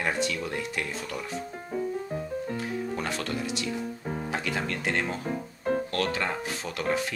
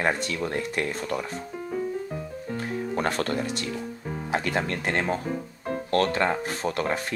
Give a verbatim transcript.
el archivo de este fotógrafo. Una foto de archivo. Aquí también tenemos otra fotografía